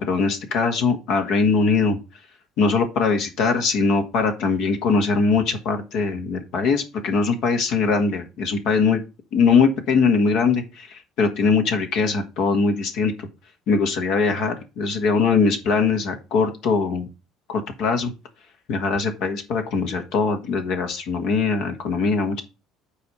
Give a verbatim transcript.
pero en este caso a Reino Unido, no solo para visitar, sino para también conocer mucha parte de- del país, porque no es un país tan grande, es un país muy, no muy pequeño ni muy grande, pero tiene mucha riqueza, todo es muy distinto. Me gustaría viajar, eso sería uno de mis planes a corto, corto plazo, viajar a ese país para conocer todo, desde gastronomía, economía, mucho.